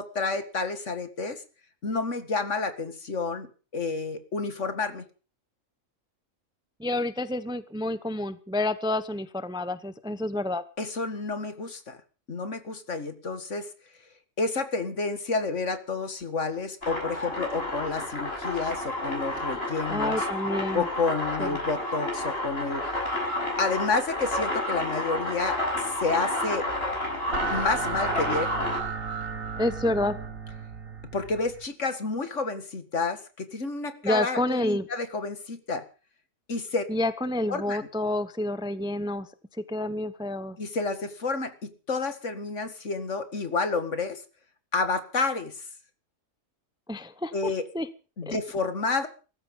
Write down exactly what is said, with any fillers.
trae tales aretes, no me llama la atención, eh, uniformarme. Y ahorita sí es muy muy común ver a todas uniformadas, es eso es verdad. Eso no me gusta, no me gusta. Y entonces, esa tendencia de ver a todos iguales, o por ejemplo, o con las cirugías, o con los Ay, rellenos, también, o con el sí. botox, o con el además de que siento que la mayoría se hace más mal que bien. Es verdad. Porque ves chicas muy jovencitas que tienen una Ya cara con el linda de jovencita y se ya con el deforman. botox y los rellenos, sí quedan bien feos. Y se las deforman, y todas terminan siendo, igual hombres, avatares, eh, Sí. deformados